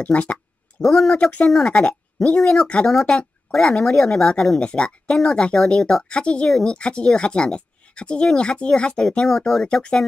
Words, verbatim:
きました。ごほんの曲線の中で、右上の角の点、これはメモリを読めばわかるんですが、点の座標で言うとはちじゅうに、はちじゅうはちなんです。はちじゅうに、はちじゅうはちという点を通る曲線